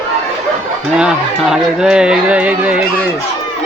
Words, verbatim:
हाँ हाँ इधर इधर इधर इधर